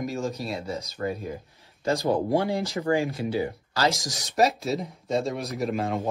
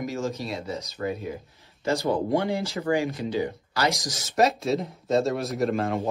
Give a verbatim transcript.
be looking at this right here. That's what one inch of rain can do. I suspected that there was a good amount of water.